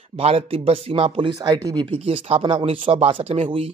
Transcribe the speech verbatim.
Bharat Tibet Seema police I T B P की स्थापना उन्नीस सौ बासठ में हुई।